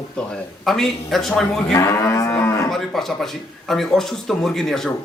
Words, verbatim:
মুক্ত হয়। আমি এক সময় মুরগি খামারের পাশাপাশি আমি অসুস্থ মুরগি নিয়ে এসেও